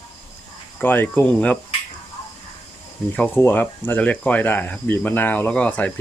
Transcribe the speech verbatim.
ก้อยกุ้งครับมีข้าวคั่วครับน่าจะเรียกก้อยได้ครับบีบมะนาวแล้วก็ใส่